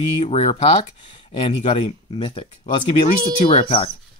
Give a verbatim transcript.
rare pack, and he got a mythic. Well, it's going to be at least a two rare pack.